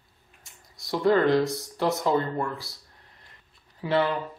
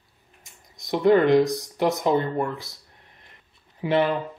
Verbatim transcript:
So there it is. That's how it works. Now,